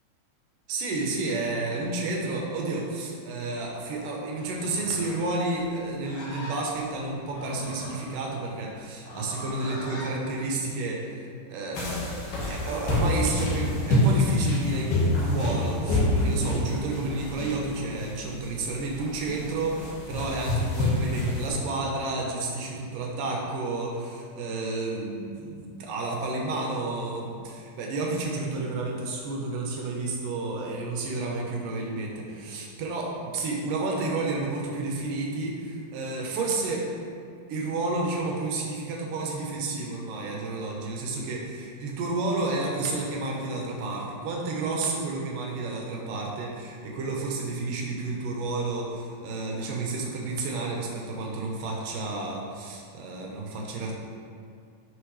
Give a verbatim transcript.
Sì, sì, è un centro. Oddio, eh, fi- ah, in un certo senso i ruoli eh, nel, nel basket hanno un po' perso di significato perché a seconda delle tue caratteristiche eh, è- ormai è, è un po' difficile dire un ruolo, no? Perché non so, un giocatore come Nikola Jokic è diciamo, tradizionalmente un centro, però è anche un po' il playmaker della squadra, gestisce tutto l'attacco, ehm, ha la palla in mano. Beh, di Jokic è un giocatore veramente assurdo che non si è mai visto e non si vedrà mai più probabilmente. Però sì, una volta i ruoli erano molto più definiti, eh, forse il ruolo diciamo ha più un significato quasi difensivo ormai al giorno d'oggi, nel senso che il tuo ruolo è la persona che marchi dall'altra parte. Quanto è grosso quello che marchi dall'altra parte e quello forse definisce di più il tuo ruolo, eh, diciamo in senso tradizionale rispetto a quanto non faccia, eh, non faccia